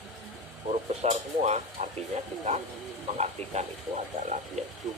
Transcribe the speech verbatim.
huruf besar semua, artinya kita mengartikan itu adalah ya jum,